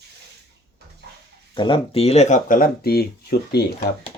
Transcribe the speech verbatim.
กระล่ำตีเลยครับกระล่ำตีชุดนี้ครับ